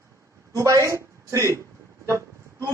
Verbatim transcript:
two by three, जब